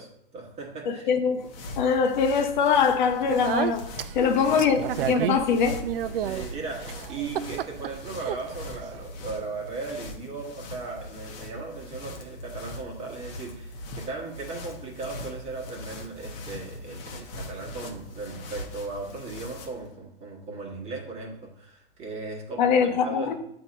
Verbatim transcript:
Lo tienes, lo tienes todo al alcance de la mano. Te lo pongo bien, bien fácil, ¿eh? Mira lo que hay. Mira, y que, que por ejemplo, para hablar sobre la, lo de la barrera del idioma, o sea, me, me llama la atención el catalán como tal, es decir, ¿qué tan, qué tan complicado suele ser aprender este, el, el catalán con respecto a otros idiomas como, como, como el inglés, por ejemplo? Que es complicado. Vale,